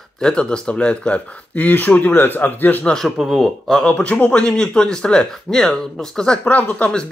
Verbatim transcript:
Это доставляет кайф. И еще удивляются, а где же наше ПВО? А, а почему по ним никто не стреляет? Не, сказать правду там из